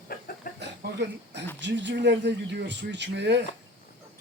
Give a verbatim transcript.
Bakın civcivler de gidiyor su içmeye.